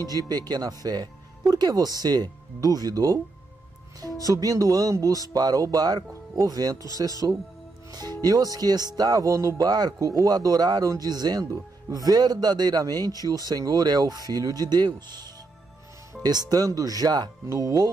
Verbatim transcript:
de pequena fé, por que você duvidou? Subindo ambos para o barco, o vento cessou. E os que estavam no barco o adoraram, dizendo: verdadeiramente o Senhor é o Filho de Deus. Estando já no outro